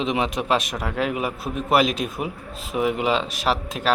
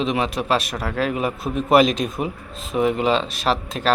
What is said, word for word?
শুধুমাত্র পাঁচশো টাকা। এগুলো খুবই কোয়ালিটিফুল। সো এগুলা সাত থেকে